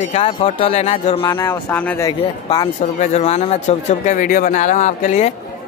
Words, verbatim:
लिखा है फोटो लेना जुर्माना है, वो सामने देखिए पाँच सौ रुपये जुर्माना। मैं छुप छुप के वीडियो बना रहा हूँ आपके लिए।